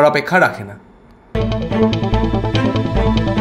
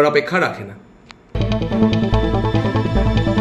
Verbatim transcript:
অপেক্ষা রাখে না।